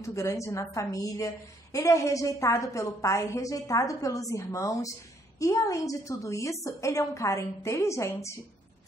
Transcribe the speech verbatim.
muito grande na família, ele é rejeitado pelo pai, rejeitado pelos irmãos, e além de tudo isso, ele é um cara inteligente,